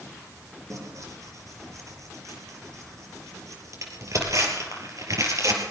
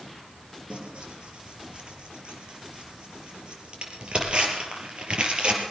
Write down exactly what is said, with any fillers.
(no speech)